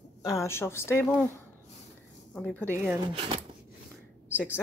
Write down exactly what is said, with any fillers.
uh, shelf stable. I'll be putting in six